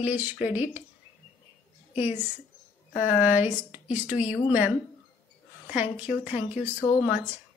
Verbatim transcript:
English credit is uh, is, is to you, ma'am. Thank you, thank you so much.